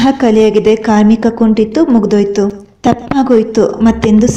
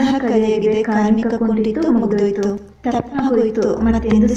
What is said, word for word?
ಖಾಲಿಯಾಗಿದೆ, ಕಾರ್ಮಿಕ ಕುಂಟಿತ್ತು, ಮುಗ್ದೋಯ್ತು, ತಪ್ಪಾಗೋಯ್ತು, ಮತ್ತೆಂದು